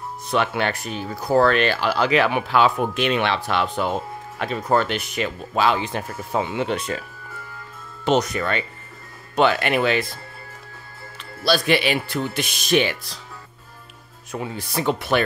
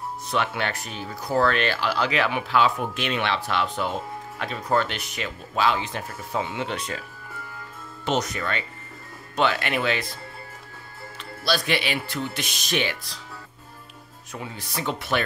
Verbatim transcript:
so I can actually record it. I'll, I'll get a more powerful gaming laptop so I can record this shit while using a freaking phone. Look at this shit. Bullshit, right? But anyways, let's get into the shit. So we're gonna do single player.